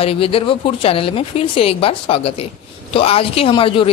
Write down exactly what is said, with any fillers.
हमारे Vidarbha food channel में फिर से एक बार स्वागत है। तो आज की हमारा जो